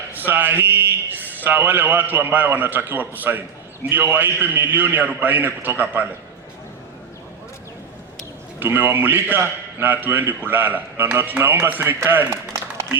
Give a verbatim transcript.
Saa hii saa wale watu ambao wanatakiwa kusaini ndio waipe milioni arobaini kutoka pale. Tumewamulika na hatuendi kulala, na tunaomba serikali